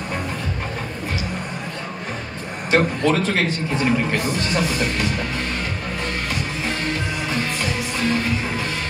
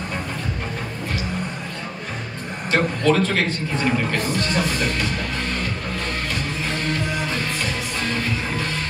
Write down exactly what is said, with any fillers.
오른쪽에 계신 기자님들께도 시선 부탁드립니다.